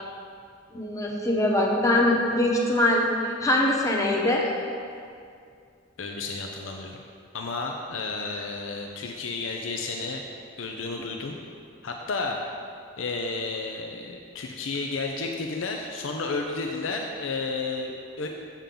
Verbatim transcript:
Nasibe bak, ben büyük ihtimal hangi seneydi? Öldü, seni hatırlamıyorum. Ama eee, Türkiye'ye geleceği sene öldüğünü duydum. Hatta eee, Türkiye'ye gelecek dediler. Sonra öldü dediler. Eee, ö-